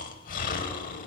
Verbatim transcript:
(no speech)